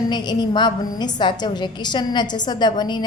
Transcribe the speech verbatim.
કિશનને એની મા બનીને સાચવશે. કિશનના જસોદા બનીને